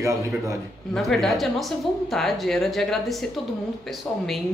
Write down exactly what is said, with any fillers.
Obrigado, de verdade. Na verdade, obrigado. A nossa vontade era de agradecer todo mundo pessoalmente.